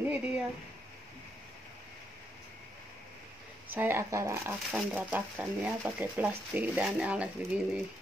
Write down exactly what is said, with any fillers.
Ini dia. Saya akan akan ratakan ya pakai plastik dan alas begini.